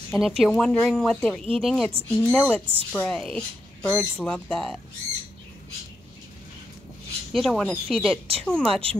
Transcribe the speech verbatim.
And if you're wondering what they're eating, it's millet spray. Birds love that. You don't want to feed it too much